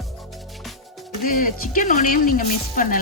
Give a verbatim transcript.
இது chicken onion நீங்க miss பண்ணல.